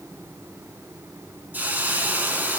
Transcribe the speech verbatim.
(no speech)